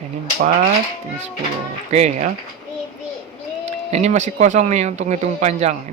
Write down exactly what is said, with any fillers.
Ini empat, ini sepuluh. Oke ya. Ini masih kosong nih untuk hitung panjang.